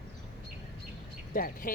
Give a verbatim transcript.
that